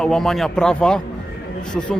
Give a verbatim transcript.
łamania prawa w stosunku